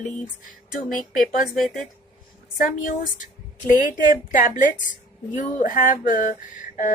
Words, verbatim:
leaves to make papers with it. Some used clay tab tablets. You have uh, uh,